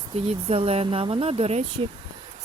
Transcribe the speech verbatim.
стоїть зелена. Вона, до речі,